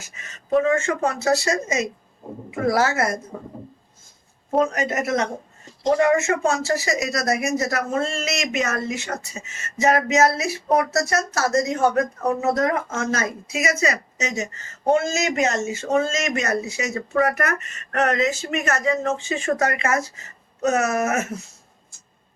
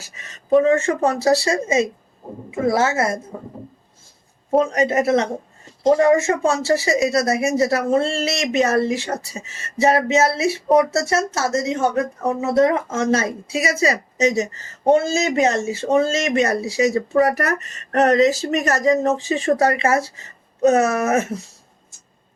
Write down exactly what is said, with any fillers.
পনেরোশো পঞ্চাশের এই লাগায় দাও, এটা এটা লাগো পনেরোশো পঞ্চাশের এটা দেখেন যেটা অনলি বিয়াল্লিশ আছে, যারা বিয়াল্লিশ পড়তে চান তাদেরই হবে, অন্যদের নাই। ঠিক আছে, এই যে অনলি বিয়াল্লিশ, অনলি বিয়াল্লিশ, এই যে পুরাটা রেশমি কাজের নকশি সুতার কাজ,